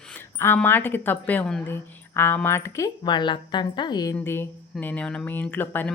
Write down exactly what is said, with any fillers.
ఆ మాటకి తప్పే ఉంది. ఆ మాటకి వాళ్ళ అత్తంట ఏంది, నేనేమన్నా మీ ఇంట్లో పని